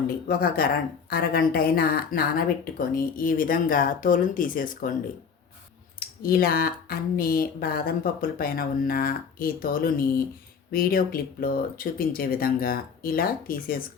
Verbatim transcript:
ఒక గర అరగంట అయినా నానబెట్టుకొని ఈ విధంగా తోలును తీసేసుకోండి. ఇలా అన్ని బాదం పప్పుల పైన ఉన్న ఈ తోలుని వీడియో క్లిప్లో చూపించే విధంగా ఇలా తీసేసుకో